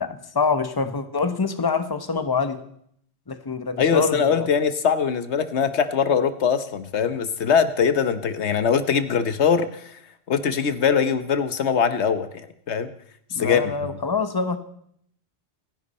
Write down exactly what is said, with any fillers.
لا صعب شويه، فانا قلت الناس كلها عارفه وسام ابو علي، لكن ايوه، بس انا قلت جراديشار. يعني الصعب بالنسبه لك ان انا طلعت بره اوروبا اصلا، فاهم؟ بس لا، انت ايه ده ده انت يعني انا قلت اجيب جراديشار، قلت مش هيجي في باله، هيجي في باله وسام ابو علي الاول يعني، فاهم؟ بس لا لا جامد. خلاص بقى.